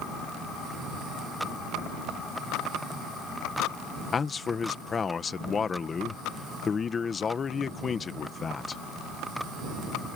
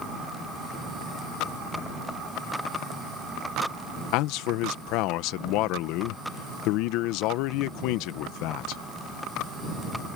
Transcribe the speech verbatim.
As for his prowess at Waterloo, the reader is already acquainted with that.